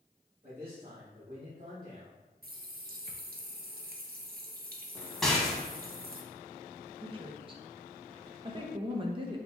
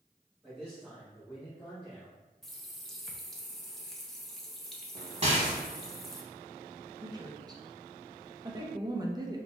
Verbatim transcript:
By this time, the wind had gone down. I think the woman did it.